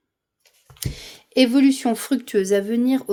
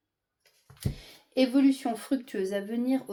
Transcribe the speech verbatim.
Évolution fructueuse à venir